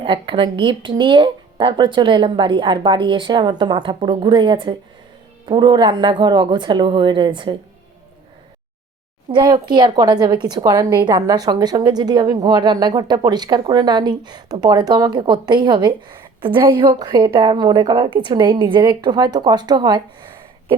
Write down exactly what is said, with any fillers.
একখানা গিফট নিয়ে তারপর চলে এলাম বাড়ি। আর বাড়ি এসে আমার তো মাথা পুরো ঘুরে গেছে, পুরো রান্নাঘর অগোছালো হয়ে রয়েছে। যাই হোক, কী আর করা যাবে, কিছু করার নেই। রান্নার সঙ্গে সঙ্গে যদি আমি ঘর রান্নাঘরটা পরিষ্কার করে না নিই তো পরে তো আমাকে করতেই হবে। তো যাই হোক, এটা আর মনে করার কিছু নেই। নিজের একটু হয়তো কষ্ট হয়,